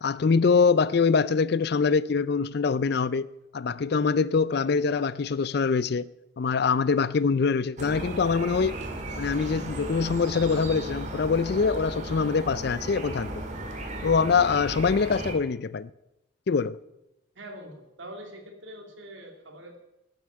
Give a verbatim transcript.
আর তুমি তো বাকি ওই বাচ্চাদেরকে একটু সামলাবে কিভাবে অনুষ্ঠানটা হবে না হবে। আর বাকি তো আমাদের তো ক্লাবের যারা বাকি সদস্যরা রয়েছে, আমার আমাদের বাকি বন্ধুরা রয়েছে, তারা কিন্তু আমার মনে হয়, মানে আমি যে যতদূর সম্ভবের সাথে কথা বলেছিলাম, ওরা বলেছে যে ওরা সবসময় আমাদের পাশে আছে এবং থাকবে। তো আমরা আহ, সবাই মিলে কাজটা করে নিতে পারি, কি বলো? হ্যাঁ বন্ধু, তাহলে সেক্ষেত্রে হচ্ছে খাবারের